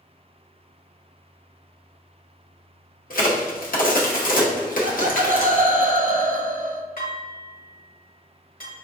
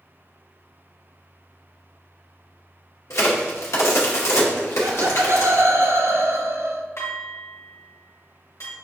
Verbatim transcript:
(no speech)